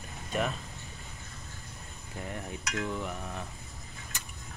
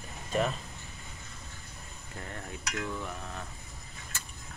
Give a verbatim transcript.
ya. Oke, itu uh,